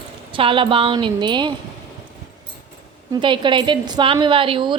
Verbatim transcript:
చాలా బాగుంది. ఇంకా ఇక్కడైతే స్వామివారి ఊరు